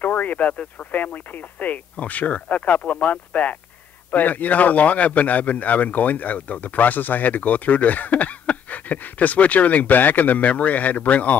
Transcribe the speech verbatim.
story about this for Family P C. Oh, sure. A couple of months back. But you know, you know how long I've been I've been I've been going uh, the, the process I had to go through to to switch everything back in the memory I had to bring. Oh,